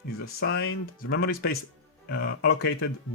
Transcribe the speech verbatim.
is assigned. The memory space uh, allocated